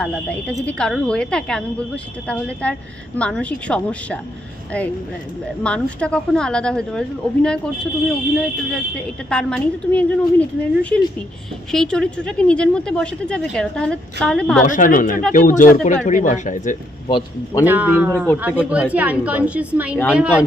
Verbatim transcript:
আলাদা। এটা যদি কারোর হয়ে থাকে আমি বলবো সেটা তাহলে তার মানসিক সমস্যা। মানুষটা কখনো আলাদা হতে পারে। অভিনয় করছো তুমি, অভিনয় এটা তার মানেই তো তুমি একজন অভিনেত্রী, তুমি একজন শিল্পী। সেই চরিত্রটাকে নিজের মধ্যে বসাতে যাবে কেন? তাহলে তাহলে ভালো চরিত্রটাকে বসাতে পারবে না। অনেক দিন ধরে করতে করতে হয়, আনকনশিয়াস মাইন্ডে হয়